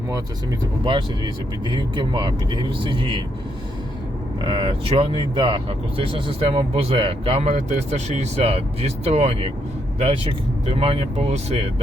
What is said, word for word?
Можете самі це побачити, дивіться, підігрів керма, підігрів сидінь, е, чорний дах, акустична система Bose, камери триста шістдесят, дістронік, датчик тримання полоси.